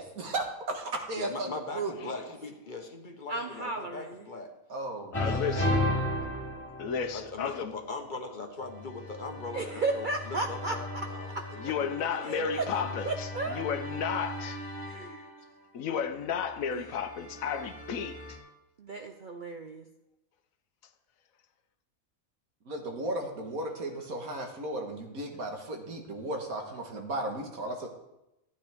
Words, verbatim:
I think I my, my back is black. She beat, yeah, she beat the light. I'm hollering. My back is black. Oh. Uh, listen. Listen. I, I picked up an umbrella because I tried to do it with the umbrella. You are not Mary Poppins. You are not. You are not Mary Poppins. I repeat. That is hilarious. Look, the water, the water table is so high in Florida. When you dig by the foot deep, the water starts coming from the bottom. We used to call us a